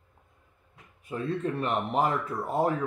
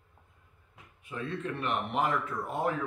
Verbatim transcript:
So you can uh, monitor all your